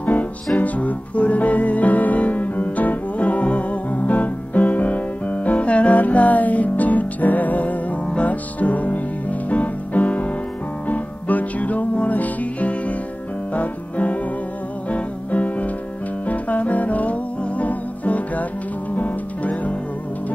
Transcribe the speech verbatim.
since we put it into war. And I'd like to tell my story, but you don't want to hear about the war. I'm an old forgotten